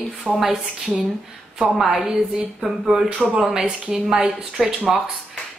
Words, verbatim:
for my skin, for my little pimple, trouble on my skin, my stretch marks.